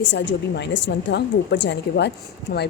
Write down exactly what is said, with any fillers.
के साथ जो भी माइनस वन था वो ऊपर जाने के बाद हमारे